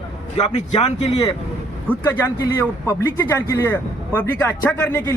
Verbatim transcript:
जो अपनी जान के लिए, खुद का जान के लिए और पब्लिक की जान के लिए, पब्लिक का अच्छा करने के लिए